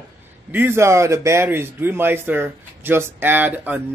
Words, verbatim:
These are the batteries. Greenmeister just add a